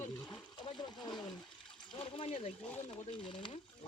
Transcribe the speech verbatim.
কমাই নিয়ে যাই